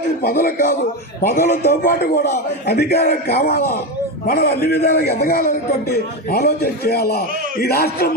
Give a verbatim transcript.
పదవులు కాదు, పదవులతో పాటు కూడా అధికారం కావాలా, మనం అన్ని విధాలుగా ఎదగాలనేటువంటి ఆలోచన చేయాలా. ఈ రాష్ట్రం